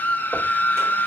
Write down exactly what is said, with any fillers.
(no speech)